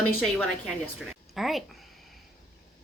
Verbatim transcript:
Let me show you what I canned yesterday. All right.